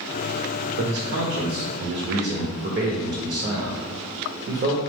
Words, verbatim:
But his conscience and his reason forbade him to be silent. He felt